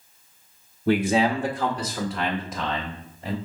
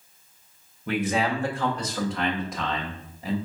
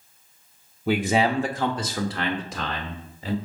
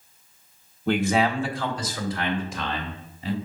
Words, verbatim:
We examine the compass from time to time, and